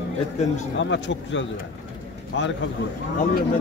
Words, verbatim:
Etlenmişsin. Ama çok güzel duruyor. Harika bir duruyor. Alıyorum ben.